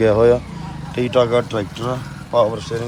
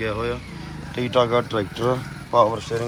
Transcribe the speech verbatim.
ਗਿਆ ਹੋਇਆ ਠੀਕ ਠਾਕ ਆ ਟਰੈਕਟਰ ਪਾਵਰ ਸਟੀਅਰਿੰਗ